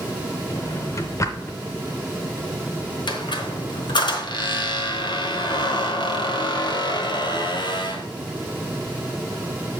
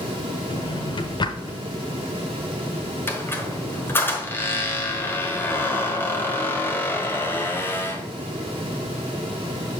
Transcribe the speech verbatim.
(no speech)